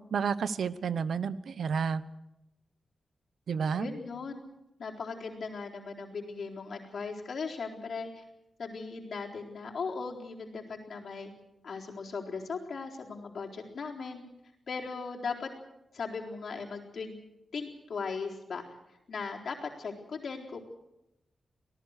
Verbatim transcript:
Makaka-save ka naman ng pera. 'Di ba? Ayun 'no, napakaganda nga naman ng binigay mong advice kasi siyempre sabihin natin na oo, given the fact na may, ah, sumosobra-sobra sa mga budget namin, pero dapat sabi mo nga, eh, mag-think think twice ba na dapat check ko din kung